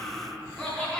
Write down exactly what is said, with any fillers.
(no speech)